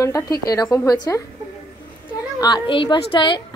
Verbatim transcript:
ঠিক এরকম হয়েছে। আর এই পাশটায়